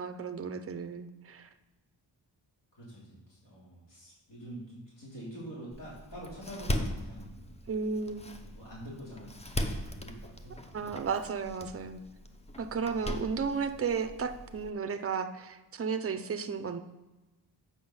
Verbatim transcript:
그런 노래들. 그렇죠. 진짜 어 요즘 진 진짜 유튜브로 따 따로 찾아보면 음. 뭐 안 듣고 자는 아, 맞아요, 맞아요. 아, 그러면 운동할 때 딱 듣는 노래가 정해져 있으신 건